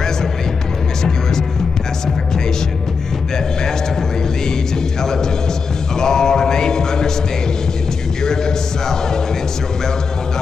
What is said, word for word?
presently promiscuous pacification that masterfully leads intelligence of all innate understanding into irreconcilable and insurmountable